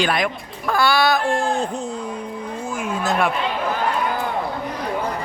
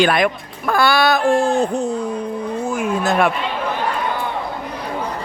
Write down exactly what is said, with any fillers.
ไหลมาโอ้โหนะครับ